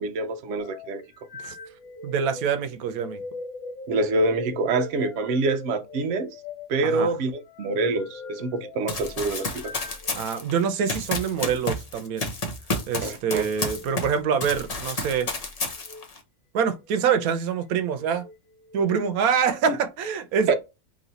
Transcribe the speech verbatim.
familia más o menos de aquí de México. De la Ciudad de México, Ciudad de México. De la Ciudad de México. Ah, es que mi familia es Martínez, pero Ajá. viene de Morelos. Es un poquito más al sur de la ciudad. Ah, yo no sé si son de Morelos también. Este, pero por ejemplo, a ver, no sé. Bueno, quién sabe, chance si somos primos. Ah, tipo primo. Ah, es...